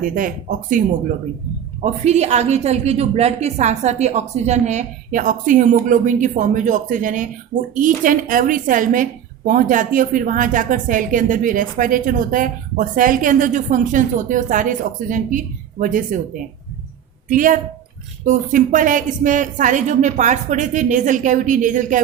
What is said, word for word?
देता है oxy haemoglobin, और फिर ये आगे चल के जो ब्लड के साथ साथ ये ऑक्सीजन है या ऑक्सी हीमोग्लोबिन की फॉर्म में जो ऑक्सीजन है वो ईच एंड एवरी सेल में पहुंच जाती है, और फिर वहाँ जाकर सेल के अंदर भी रेस्पिरेशन होता है, और सेल के अंदर जो फंक्शंस होते हैं वो सारे इस ऑक्सीजन की वजह से होते हैं। क्लियर? तो सिंपल है, इसमें सारे जो हमने पार्ट्स पढ़े थे, नेजल कैविटी नेजल कैविटी